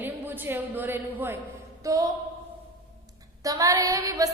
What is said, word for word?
લીંબુ છે એવું દોરેલું હોય તો તમારે એવી વસ્તુ